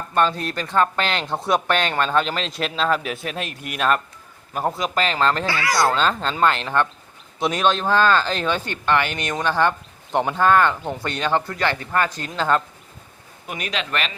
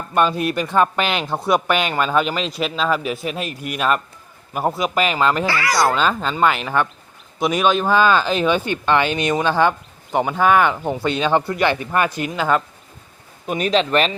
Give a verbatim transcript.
บางทีเป็นคราบแป้งเขาเคลือบแป้งมานะครับยังไม่ได้เช็ดนะครับเดี๋ยวเช็ดให้อีกทีนะครับมันเขาเคลือบแป้งมาไม่ใช่งานเก่านะงานใหม่นะครับตัวนี้ร้อยยี่สิบห้าเอ้ยร้อยสิบไอนิวนะครับสองพันห้าส่งฟรีนะครับชุดใหญ่สิบห้าชิ้นนะครับตัวนี้แดดแว้น